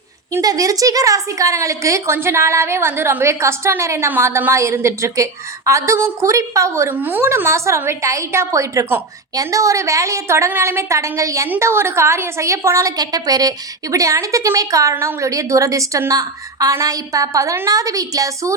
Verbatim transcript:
இந்த விருச்சிக ராசிக்காரங்களுக்கு கொஞ்ச நாளாகவே வந்து ரொம்பவே கஷ்டம் நிறைந்த மாதமாக இருந்துகிட்ருக்கு. அதுவும் குறிப்பாக ஒரு மூணு மாதம் ரொம்பவே டைட்டாக போயிட்டுருக்கும். எந்த ஒரு வேலையை தொடங்கினாலுமே தடங்கள், எந்த ஒரு காரியம் செய்ய போனாலும் கெட்ட பேர், இப்படி அனைத்துக்குமே காரணம் உங்களுடைய துரதிர்ஷ்டம்தான். ஆனால் இப்போ பதினொன்றாவது வீட்டில் சூரிய